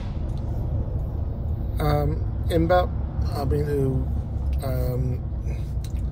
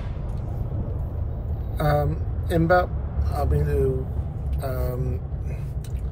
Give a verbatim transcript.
Um, in about, I've been to um,